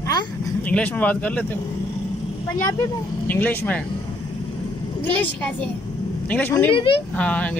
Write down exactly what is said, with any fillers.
English में बात कर लेते हो? पंजाबी में? इंग्लिश में? इंग्लिश कैसे? इंग्लिश में नहीं? हाँ